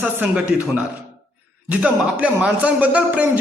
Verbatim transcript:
संघटित होणार, जिथं आपल्या माणसांबद्दल प्रेम